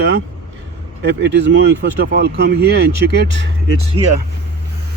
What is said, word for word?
if it is moving, first of all come here and check it. It's here.